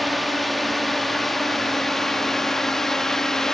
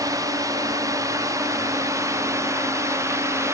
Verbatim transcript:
(no speech)